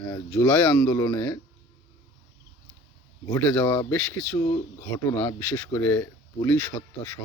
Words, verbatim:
জুলাই আন্দোলনে ঘটে যাওয়া বেশ কিছু ঘটনা, বিশেষ করে পুলিশ হত্যা সহ